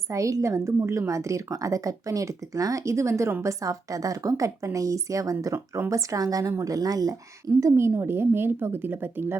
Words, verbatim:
சைடில் வந்து முள் மாதிரி இருக்கும், அதை கட் பண்ணி எடுத்துக்கலாம். இது வந்து ரொம்ப சாஃப்டாக தான் இருக்கும், கட் பண்ண ஈஸியாக வந்துடும், ரொம்ப ஸ்ட்ராங்கான முள்ளெல்லாம் இல்லை. இந்த மீனுடைய மேல் பகுதியில் பார்த்திங்களா